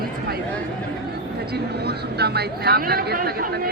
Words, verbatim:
माहित त्याची नोंद सुद्धा माहित नाही. आपल्याला घेतलं घेतलं